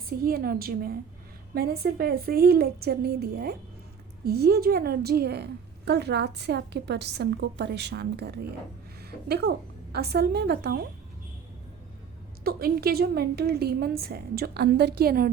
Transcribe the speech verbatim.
ऐसी ही एनर्जी में है, मैंने सिर्फ ऐसे ही लेक्चर नहीं दिया है। ये जो एनर्जी है कल रात से आपके पर्सन को परेशान कर रही है। देखो असल में बताऊं तो इनके जो मेंटल डीमंस हैं, जो अंदर की एनर्जी